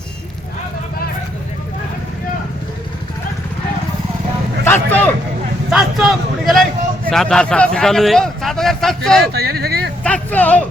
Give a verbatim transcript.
सात हजार सातशे चालू आहे. सात हजार सातशे सातशे हो.